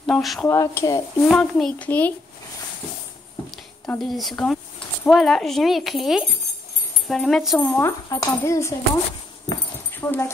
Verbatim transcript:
Donc je crois qu'il manque mes clés. Attendez deux secondes. Voilà, j'ai mes clés. Je vais les mettre sur moi. Attendez deux secondes. Je pose la